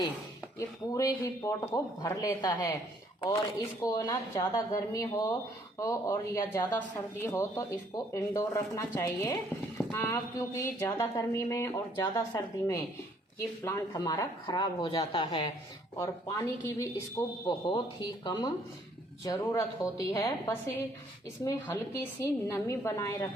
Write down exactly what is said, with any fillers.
ये पूरे ही पॉट को भर लेता है। और इसको ना ज़्यादा गर्मी हो, हो और या ज़्यादा सर्दी हो तो इसको इंडोर रखना चाहिए, आ, क्योंकि ज़्यादा गर्मी में और ज़्यादा सर्दी में ये प्लांट हमारा ख़राब हो जाता है। और पानी की भी इसको बहुत ही कम ज़रूरत होती है, बस इसमें हल्की सी नमी बनाए रख